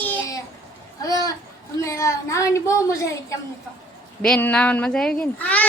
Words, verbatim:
હવે અમે નાવાની બહુ મજા આવી તમને તો બેન નાવાની મજા આવી ગઈ ને